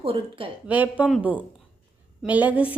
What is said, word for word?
பொருட்கள்: வேப்பம்பூ, மிளகு